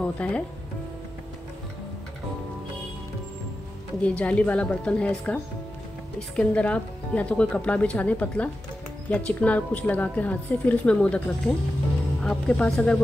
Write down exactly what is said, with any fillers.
होता है। ये जाली वाला बर्तन है इसका। इसके अंदर आप या तो कोई कपड़ा बिछा दें पतला, या चिकना कुछ लगा के हाथ से, फिर उसमें मोदक रखें। आपके पास अगर